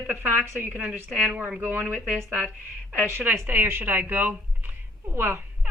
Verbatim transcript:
the facts so you can understand where I'm going with this, that uh, should I stay or should I go? Well,